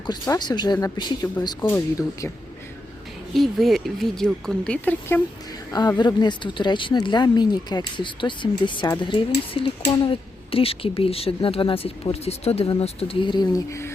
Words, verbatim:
Користувався вже, напишіть обов'язково відгуки. І відділ кондитерки, виробництво Туреччина для міні-кексів сто сімдесят гривень силіконовий, трішки більше, на дванадцять порцій сто дев'яносто дві гривні.